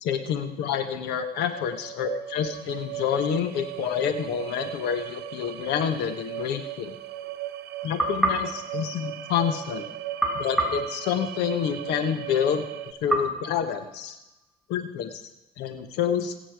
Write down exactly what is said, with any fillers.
taking pride in your efforts, or just enjoying a quiet moment where you feel grounded and grateful. Happiness isn't constant, but it's something you can build through balance, purpose, and choice